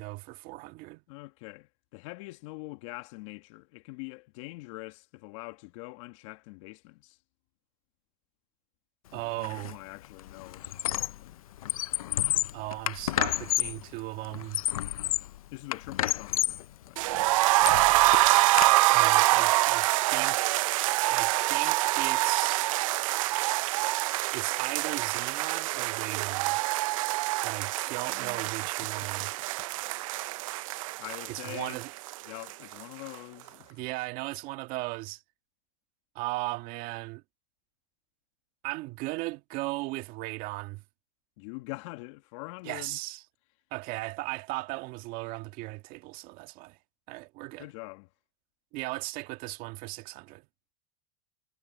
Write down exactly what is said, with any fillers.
Go for four hundred. Okay. The heaviest knowable gas in nature. It can be dangerous if allowed to go unchecked in basements. Oh. I actually know. Oh, I'm stuck between two of them. This is a triple thumper. Uh, I, I think I think it's it's either Xenon or Radon, but I don't know which one. I would it's say, one of. Yep, it's one of those. Yeah, I know it's one of those. Oh man, I'm gonna go with Radon. You got it, four hundred. Yes. Okay, I thought I thought that one was lower on the periodic table, so that's why. All right, we're good. Good job. Yeah, let's stick with this one for six hundred.